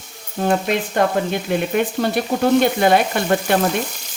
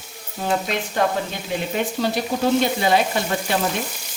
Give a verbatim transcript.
paste आपण घेतलेली paste म्हणजे कुटून घेतलेला आहे खलबत्त्यामध्ये